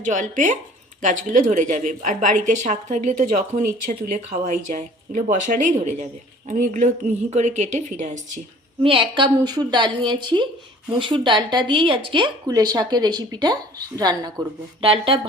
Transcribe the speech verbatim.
জল পেয়ে গাছগুলো ধরে যাবে। আর বাড়িতে শাক থাকলে তো যখন ইচ্ছা তুলে খাওয়াই যায়, এগুলো বসালেই ধরে যাবে। আমি এগুলো মিহি করে কেটে ফিরে আসছি। আমি এক কাপ মুসুর ডাল নিয়েছি, মুসুর ডালটা দিয়েই আজকে কুলের শাকের রেসিপিটা রান্না করব। ডালটা